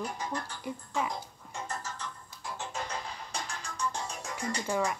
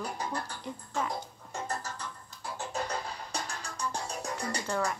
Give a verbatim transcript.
What is that? Come to the right.